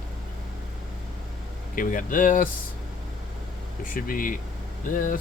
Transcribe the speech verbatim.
Okay, we got this. There should be this.